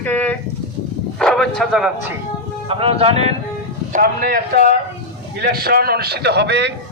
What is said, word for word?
কে শুভেচ্ছা জানাচ্ছি। আপনারা জানেন সামনে একটা ইলেকশন অনুষ্ঠিত হবে।